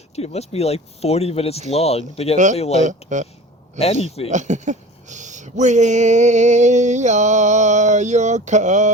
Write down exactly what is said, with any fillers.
Dude, it must be like forty minutes long to get to say, like, anything. We are your